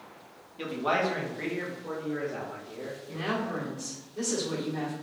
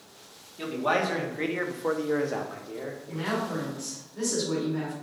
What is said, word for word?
You'll be wiser and grittier before the year is out, my dear. Now, Prince, this is what you have